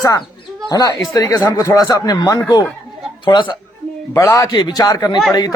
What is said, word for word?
है ना। इस तरीके से हमको थोड़ा सा अपने मन को थोड़ा सा बढ़ा के विचार करनी पड़ेगी।